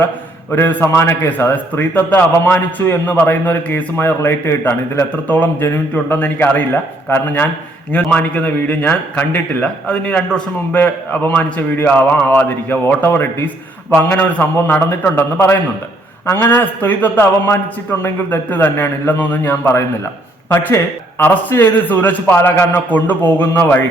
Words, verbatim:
ഒരു സമാന കേസ്, അതായത് സ്ത്രീത്വത്തെ അപമാനിച്ചു എന്ന് പറയുന്ന ഒരു കേസുമായി റിലേറ്റ് ചെയ്തിട്ടാണ്. ഇതിൽ എത്രത്തോളം ജെന്യൂനിറ്റി ഉണ്ടെന്ന് എനിക്ക് അറിയില്ല, കാരണം ഞാൻ ഇങ്ങനെ അപമാനിക്കുന്ന വീഡിയോ ഞാൻ കണ്ടിട്ടില്ല. അതിന് രണ്ടു വർഷം മുമ്പേ അപമാനിച്ച വീഡിയോ ആവാം, ആവാതിരിക്കുക, വോട്ട് എവർ ഇറ്റ് ഈസ്. അപ്പൊ അങ്ങനെ ഒരു സംഭവം നടന്നിട്ടുണ്ടെന്ന് പറയുന്നുണ്ട്. അങ്ങനെ സ്ത്രീത്വത്തെ അപമാനിച്ചിട്ടുണ്ടെങ്കിൽ തെറ്റ് തന്നെയാണ്, ഇല്ലെന്നൊന്നും ഞാൻ പറയുന്നില്ല. പക്ഷേ അറസ്റ്റ് ചെയ്ത് സൂരജ് പാലക്കാരനെ കൊണ്ടുപോകുന്ന വഴി